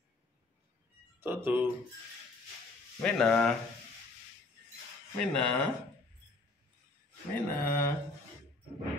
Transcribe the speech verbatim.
Tutu. Mena. Mena. Mena.